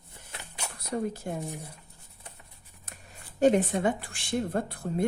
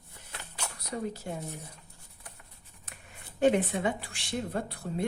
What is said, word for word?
ce week-end. Eh bien, ça va toucher votre maison.